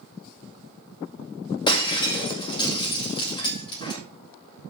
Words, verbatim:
(no speech)